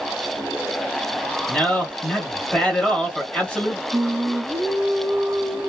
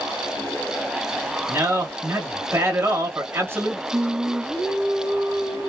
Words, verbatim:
No, not bad at all for absolute.